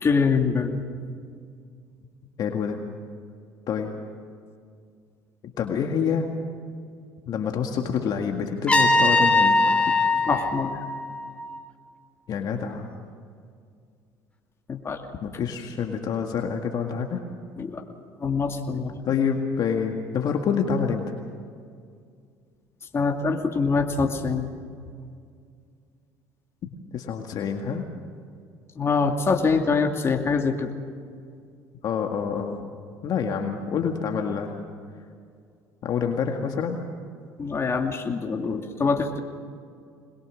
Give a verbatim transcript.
كامل. حلو ده. طيب، طب ايه هي لما تعوز تطرد لعيب بتبتدي تحطها لونها ايه؟ أحمر. يا جدع، يبقى عليك. مفيش بطاقة زرقاء كده ولا حاجة؟ لا، النصر الواحد. طيب، آه، ليفربول اتعمل امتى؟ سنة ألف وتمنمية وتسعة وتسعين. تسعة وتسعين ها؟ اه تسعة وتسعين تمنية وتسعين حاجة زي كده. اه اه اه لا يا عم، قول اتعمل أول امبارح مثلا. لا يا عم مش للدرجة دي، طب هتختلف.